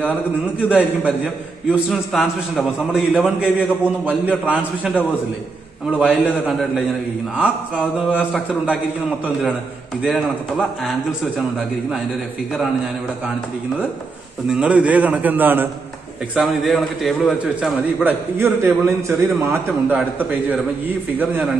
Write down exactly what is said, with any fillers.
കാരണം നിങ്ങൾക്ക് ഇതായിരിക്കും പരിചയം യൂസ്റ്റൺസ് ട്രാൻസ്മിഷൻ ടവേഴ്സ്. നമ്മുടെ ഇലവൻ കെ വി ഒക്കെ പോകുന്ന വലിയ ട്രാൻസ്മിഷൻ ടവേഴ്സ് ഇല്ലേ, നമ്മൾ വയലിലൊക്കെ കണ്ടിട്ടില്ല ഇങ്ങനെ ഇരിക്കുന്നത്. ആ സ്ട്രക്ചർ ഉണ്ടാക്കിയിരിക്കുന്നത് മൊത്തം എന്തിനാണ്? ഇതേ കണക്കത്തുള്ള ആംഗിൾസ് വെച്ചാണ് ഉണ്ടാക്കിയിരിക്കുന്നത്. അതിന്റെ ഒരു ഫിഗർ ആണ് ഞാൻ ഇവിടെ കാണിച്ചിരിക്കുന്നത്. നിങ്ങൾ ഇതേ കണക്ക് എന്താണ് എക്സാമിന് ഇതേ കണക്ക് ടേബിൾ വരച്ച് വെച്ചാൽ മതി. ഇവിടെ ഈ ഒരു ടേബിളിൽ നിന്ന് ചെറിയൊരു മാറ്റമുണ്ട്. അടുത്ത പേജ് വരുമ്പോൾ ഈ ഫിഗർ ഞാൻ